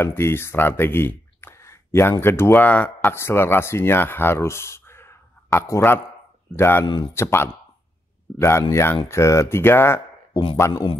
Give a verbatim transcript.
ganti strategi. Yang kedua, akselerasinya harus akurat dan cepat. Dan yang ketiga, umpan-umpan